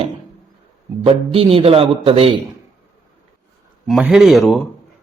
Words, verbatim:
ಬಡ್ಡಿ ನೀಡಲಾಗುತ್ತದೆ. ಮಹಿಳೆಯರು